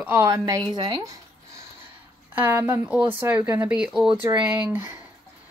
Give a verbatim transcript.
are amazing. Um, I'm also going to be ordering